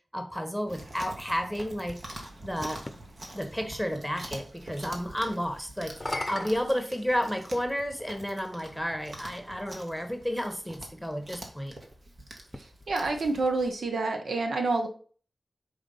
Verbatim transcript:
a puzzle without having, like, the the picture to back it because I'm I'm lost. Like, I'll be able to figure out my corners, and then I'm like, all right, I, I don't know where everything else needs to go at this point. Yeah, I can totally see that. And I know